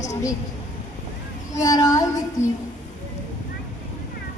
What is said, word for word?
We are all with you.